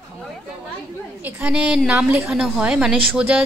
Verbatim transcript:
এখানে নাম লেখানো হয়, মানে সোজা